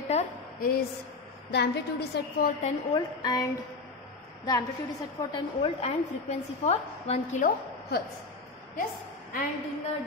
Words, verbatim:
is the amplitude is set for ten volt and the amplitude is set for ten volt and frequency for one kilohertz. Yes, and in the